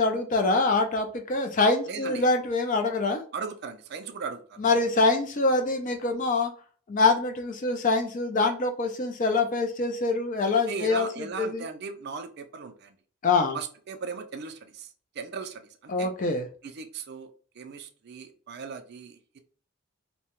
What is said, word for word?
అడుగుతారా? ఆ topic science లేదండి. ఇలాంటివేమి అడగరా? అడుగుతారండి. సైన్స్ కూడా అడుగుతారు. మరి సైన్స్ అది మీకేమో మ్యాథమెటిక్స్, సైన్స్ దాంట్లో క్వెషన్స్ ఎలా ఫేస్ చేశారు? ఎలా అంటే ఎలా ఎలా అంటే చేయాల్సుండేది? అండి నాలుగు పేపర్‌లుంటాయండి. ఆ! ఫస్ట్ పేపర్ ఏమో జనరల్ స్టడీస్. జనరల్ స్టడీస్ అంటే ఓకే. Physics, chemistry, biology,